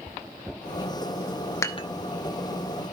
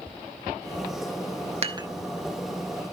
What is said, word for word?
(no speech)